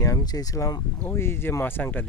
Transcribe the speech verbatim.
আমি চেয়েছিলাম ওই যে মাছাংটা